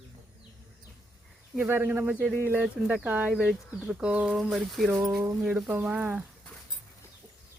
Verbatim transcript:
இங்கே பாருங்கள், நம்ம செடியில் சுண்டைக்காய் பறிச்சுக்கிட்டு இருக்கோம். பறிக்கிறோம், எடுப்போமா?